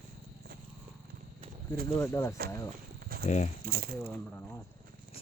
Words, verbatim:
Kira dua dolar saya. Eh. Masih orang berano.